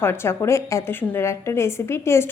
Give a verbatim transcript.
খরচা করে এত সুন্দর একটা রেসিপি টেস্ট